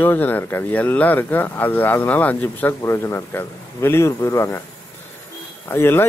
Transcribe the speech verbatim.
பிரயோஜனம் இருக்காது. எல்லாம் இருக்கு, அது அதனால அஞ்சு பைசாக்கு பிரயோஜனம் இருக்காது. வெளியூர் போயிடுவாங்க. எல்லாம்